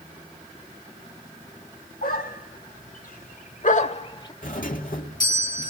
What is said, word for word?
(no speech)